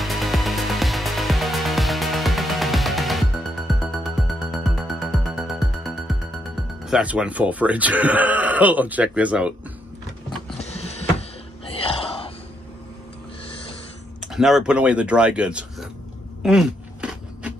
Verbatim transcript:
That's one full fridge. Oh, check this out. Yeah. Now we're putting away the dry goods. Mm.